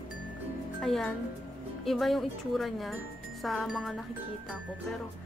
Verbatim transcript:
Ayan, iba yung itsura niya sa mga nakikita ko. Pero